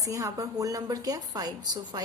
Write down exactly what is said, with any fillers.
यहाँ पर whole number क्या है फाइव, सो फाइव